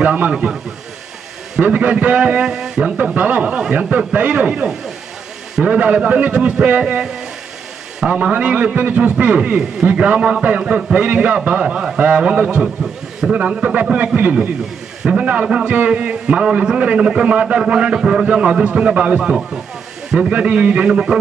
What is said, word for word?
గ్రామానికి. ఎందుకంటే ఎంత బలం, ఎంత ధైర్యం. ఈరోజు వాళ్ళిద్దరిని చూస్తే, ఆ మహనీయులు ఇద్దరిని చూస్తే ఈ గ్రామం అంతా ఎంతో ధైర్యంగా ఉండొచ్చు. ఎందుకంటే అంత గొప్ప వ్యక్తులు. నిజంగా వాళ్ళ గురించి మనం నిజంగా రెండు ముక్కలు మాట్లాడుకుంటే పూర్వజం అదృష్టంగా భావిస్తాం. ఎందుకంటే ఈ రెండు ముక్కలు